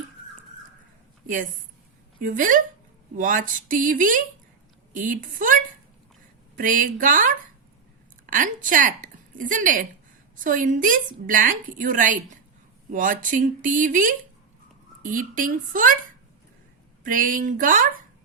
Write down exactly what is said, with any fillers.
Yes, you will watch T V, eat food, pray God and chat, isn't it? So in this blank you write watching T V, eating food, praying God